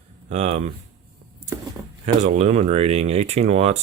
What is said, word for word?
Um, has a lumen rating, eighteen watts,